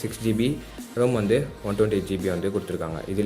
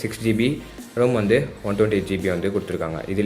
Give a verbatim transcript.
Six GB Rome வந்து one twenty eight GB வந்து கொடுத்துருக்காங்க. இது